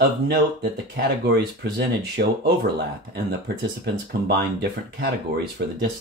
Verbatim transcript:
Of note that the categories presented show overlap and the participants combine different categories for the distance.